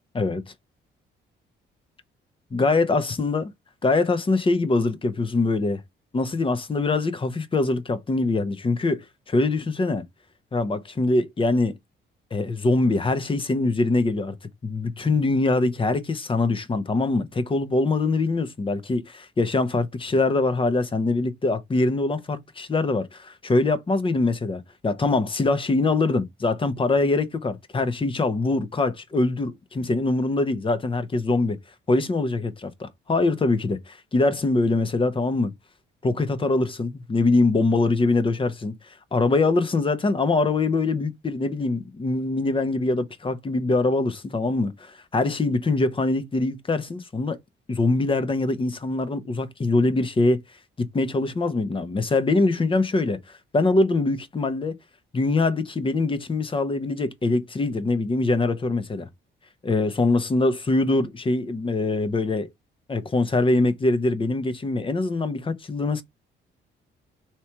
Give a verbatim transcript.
Evet. Gayet aslında gayet aslında şey gibi hazırlık yapıyorsun böyle. Nasıl diyeyim, aslında birazcık hafif bir hazırlık yaptığın gibi geldi. Çünkü şöyle düşünsene. Ya bak şimdi yani e, zombi her şey senin üzerine geliyor artık. Bütün dünyadaki herkes sana düşman, tamam mı? Tek olup olmadığını bilmiyorsun. Belki yaşayan farklı kişiler de var, hala seninle birlikte aklı yerinde olan farklı kişiler de var. Şöyle yapmaz mıydın mesela? Ya tamam, silah şeyini alırdın. Zaten paraya gerek yok artık. Her şeyi çal, vur, kaç, öldür. Kimsenin umurunda değil. Zaten herkes zombi. Polis mi olacak etrafta? Hayır, tabii ki de. Gidersin böyle mesela, tamam mı? Roket atar alırsın. Ne bileyim, bombaları cebine döşersin. Arabayı alırsın zaten, ama arabayı böyle büyük bir, ne bileyim, minivan gibi ya da pikap gibi bir araba alırsın, tamam mı? Her şeyi, bütün cephanelikleri yüklersin. Sonra zombilerden ya da insanlardan uzak, izole bir şeye gitmeye çalışmaz mıydın abi? Mesela benim düşüncem şöyle. Ben alırdım büyük ihtimalle dünyadaki benim geçimimi sağlayabilecek elektriğidir, ne bileyim, jeneratör mesela. Ee, sonrasında suyudur, şey, e, böyle e, konserve yemekleridir, benim geçimimi en azından birkaç yıllığına